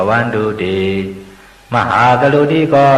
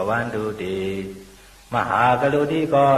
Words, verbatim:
วันตุติมหากรุติโก